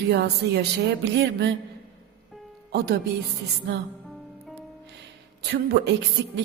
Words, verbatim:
rüyası yaşayabilir mi? O da bir istisna. Tüm bu eksiklik